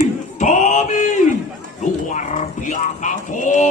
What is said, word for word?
Tommy luar biasa.